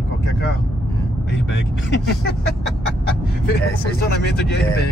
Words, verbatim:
Qualquer carro. Hum. Airbag. É, Funcionamento de airbag. É.